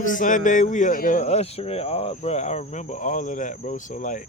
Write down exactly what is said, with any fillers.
Sunday we up there ushering all, bro. I remember all of that, bro. So like,